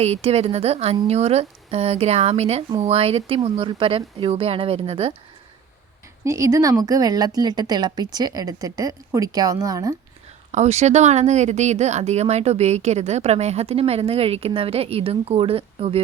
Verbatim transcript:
Rate വരുന്നത് അഞ്ഞൂറ് ഗ്രാമിന് മൂവായിരത്തി മുന്നൂറിൽ പരം രൂപയാണ് വരുന്നത്. ഇത് നമുക്ക് വെള്ളത്തിലിട്ട് തിളപ്പിച്ച് എടുത്തിട്ട് കുടിക്കാവുന്നതാണ്. ഔഷധമാണെന്ന് കരുതി ഇത് അധികമായിട്ട് ഉപയോഗിക്കരുത്. പ്രമേഹത്തിന് മരുന്ന് കഴിക്കുന്നവർ ഇതും കൂടി ഉപയോഗിക്കും.